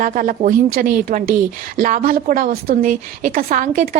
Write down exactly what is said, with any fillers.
కళాకారులకు ఊహించనిటువంటి లాభాలు కూడా వస్తుంది. ఇక సాంకేతిక